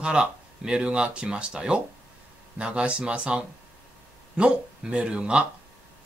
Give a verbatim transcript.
からメールが来ましたよ。長島さんのメールが